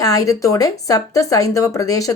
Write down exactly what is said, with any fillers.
ആയിരത്തോടെ സപ്ത സൈന്ധവ പ്രദേശ